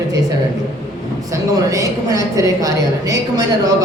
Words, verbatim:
చేశాడండి. సంఘంలో అనేకమైన ఆశ్చర్య కార్యాలు, అనేకమైన రోగాలు